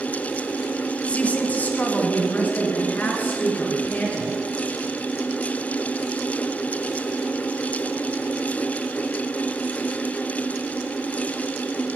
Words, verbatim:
Ceasing to struggle, he rested in a half stupor, panting.